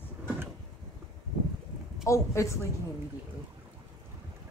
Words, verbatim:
Oh, it's leaking immediately.